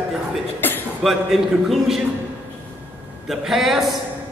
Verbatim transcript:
But in conclusion, the past